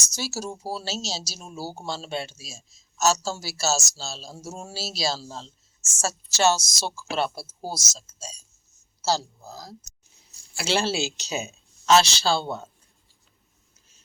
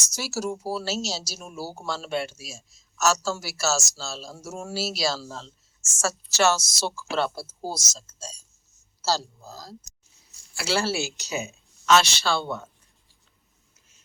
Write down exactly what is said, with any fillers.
ਵਾਸਤਵਿਕ ਰੂਪ ਉਹ ਨਹੀਂ ਹੈ ਜਿਹਨੂੰ ਲੋਕ ਮੰਨ ਬੈਠਦੇ ਹੈ। ਆਤਮ ਵਿਕਾਸ ਨਾਲ, ਅੰਦਰੂਨੀ ਗਿਆਨ ਨਾਲ ਸੱਚਾ ਸੁੱਖ ਪ੍ਰਾਪਤ ਹੋ ਸਕਦਾ ਹੈ। ਧੰਨਵਾਦ। ਅਗਲਾ ਲੇਖ ਹੈ ਆਸ਼ਾਵਾਦ।